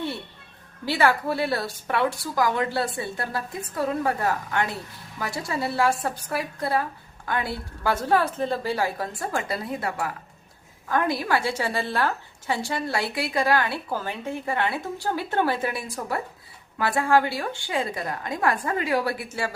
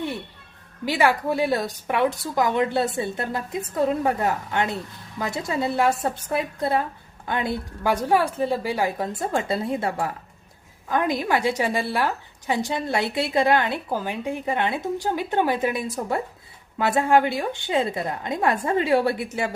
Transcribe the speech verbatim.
मी दाखवलेलं sprout soup आवडलं असेल तर नक्कीच करून बघा आणि माझ्या चॅनलला सबस्क्राइब करा आणि बाजूला असलेलं बेल आयकॉनचं बटनही दाबा आणि माझ्या चॅनलला छान छान लाईकही करा आणि कमेंटही करा आणि तुमच्या मित्रमैत्रिणींसोबत माझा हा व्हिडिओ शेअर करा आणि माझा व्हिडिओ बघितल्या